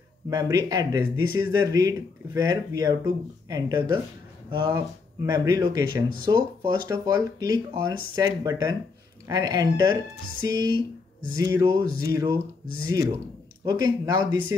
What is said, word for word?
memory address. This is the read where we have to enter the uh, memory location. So first of all, click on set button and enter C zero zero zero. Okay, now this is